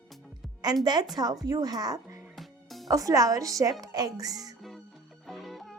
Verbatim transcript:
And that's how you have a flower shaped eggs.